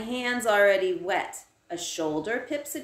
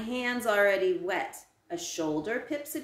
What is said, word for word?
Hands already wet. A shoulder pips